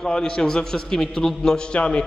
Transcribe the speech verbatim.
Borykali się ze wszystkimi trudnościami.